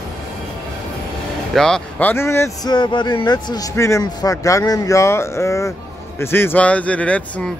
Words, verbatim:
Ja, waren übrigens äh, bei den letzten Spielen im vergangenen Jahr, äh, beziehungsweise den letzten